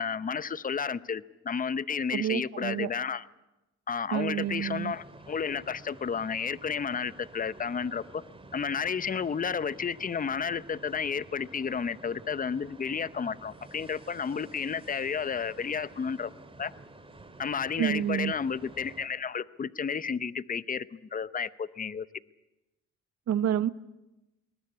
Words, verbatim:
மனசு சொல்ல ஆரம்பிச்சிருது. நம்ம வந்துட்டு இது மாரி செய்யக்கூடாது, வேணாம். ஆ அவங்கள்ட்ட போய் சொன்னோம், அவங்களும் என்ன கஷ்டப்படுவாங்க, ஏற்கனவே மன அழுத்தத்துல இருக்காங்கன்றப்போ, நம்ம நெறைய விஷயங்கள உள்ளார வச்சு வச்சு இன்னும் மன அழுத்தத்த தான் ஏற்படுத்திக்கிறோமே தவிர்த்து, அத வந்துட்டு வெளியாக்க மாட்றோம். அப்படின்றப்ப நம்மளுக்கு என்ன தேவையோ அத வெளியாக்கணுன்றப்ப, நம்ம அதன் அடிப்படையில நம்மளுக்கு தெரிஞ்ச மாரி, நம்மளுக்கு புடிச்ச மாரி செஞ்சுக்கிட்டு போயிட்டே இருக்கணுன்றது தான் எப்போதுமே யோசிப்பேன். ரொம்ப ரொம்ப